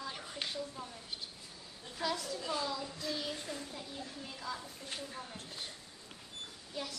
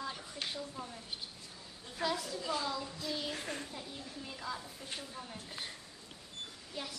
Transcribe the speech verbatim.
Artificial vomit. First of all, do you think that you can make artificial vomit? Yes.